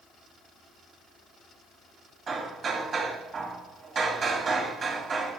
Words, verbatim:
(no speech)